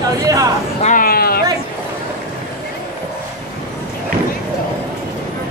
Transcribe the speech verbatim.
小心啊！啊！